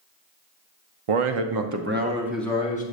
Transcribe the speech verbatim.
Why had not the brown of his eyes